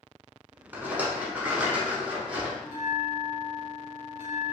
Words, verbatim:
(no speech)